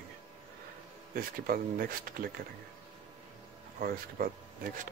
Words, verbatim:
इसके बाद next click करेंगे और इसके बाद नेक्स्ट